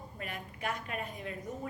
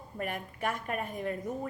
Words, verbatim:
¿verdad? Cáscaras de verduras.